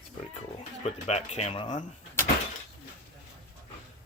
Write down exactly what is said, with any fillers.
It's pretty cool. Let's put the back camera on.